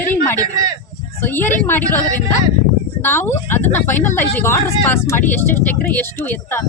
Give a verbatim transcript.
Hearing ಮಾಡಿದ್ವಿ. So hearing ಮಾಡಿರೋದ್ರಿಂದ ನಾವು ಅದನ್ನು ಫೈನಲೈಸ್ ಈಗ ಆರ್ಡರ್ಸ್ ಪಾಸ್ ಮಾಡಿ ಎಷ್ಟೆಷ್ಟು ಎಕರೆ ಎಷ್ಟು ಎತ್ತ